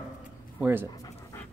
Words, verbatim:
Where is it?